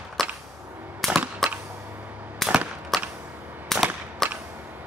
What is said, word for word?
(no speech)